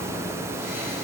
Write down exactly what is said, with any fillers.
(no speech)